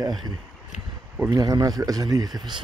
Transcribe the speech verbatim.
إلى آخره. ومن علامات الأزلية في